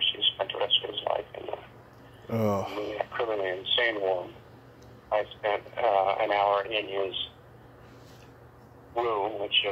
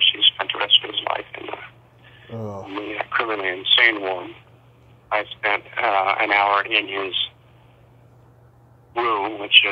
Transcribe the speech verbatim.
He spent the rest of his life in the, oh. in the criminally insane ward. I spent uh, an hour in his room, which